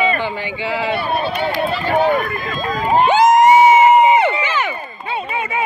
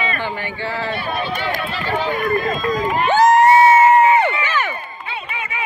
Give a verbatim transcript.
Oh my God.